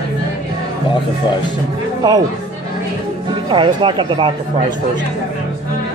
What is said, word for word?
Vodka fries. Oh, all right. Let's knock out the vodka fries first.